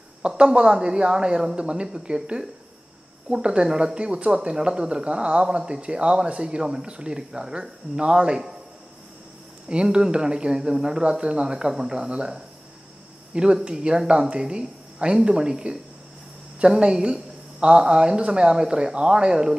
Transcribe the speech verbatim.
பத்தொன்பதாம் தேதி ஆணையர் வந்து மன்னிப்பு கேட்டு கூட்டத்தை நடத்தி உற்சவத்தை நடத்துவதற்கான ஆவணத்தை ஆவண செய்கிறோம் என்று சொல்லியிருக்கிறார்கள். நாளை இன்று என்று நினைக்கிறேன், இது நடுராத்திரியில் நான் ரெக்கார்ட் பண்ணுறேன், அதனால் இருபத்தி இரண்டாம் தேதி ஐந்து மணிக்கு சென்னையில் இந்து சமய அறநிலையத்துறை ஆணையர் அலுவலகம்